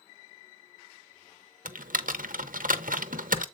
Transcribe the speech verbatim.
(no speech)